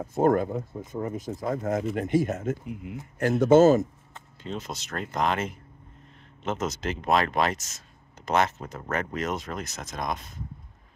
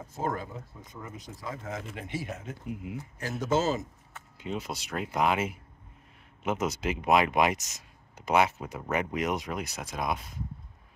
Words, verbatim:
forever, but forever since I've had it and he had it, mm-hmm. and the bone. Beautiful straight body. Love those big wide whites. The black with the red wheels really sets it off.